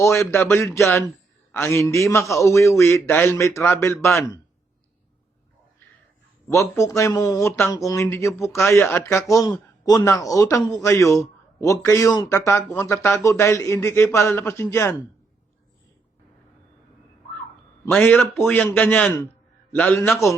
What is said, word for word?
O F W dyan ang hindi makauwi-uwi dahil may travel ban. Huwag po kayo mangungutang kung hindi nyo po kaya at kung, kung nakautang po kayo, huwag kayong tatago, magtatago dahil hindi kayo palalapasin dyan. Mahirap po yung ganyan, lalo na kung